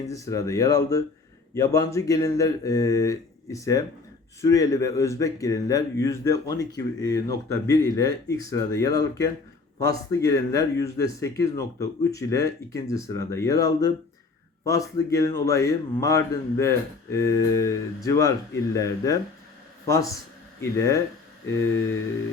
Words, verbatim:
birinci sırada yer aldı. Yabancı gelinler e, ise Suriyeli ve Özbek gelinler yüzde on iki nokta bir ile ilk sırada yer alırken Faslı gelinler yüzde sekiz nokta üç ile ikinci sırada yer aldı. Faslı gelin olayı Mardin ve e, civar illerde Fas ile e,